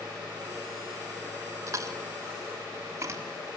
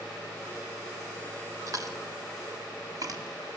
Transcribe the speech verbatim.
(no speech)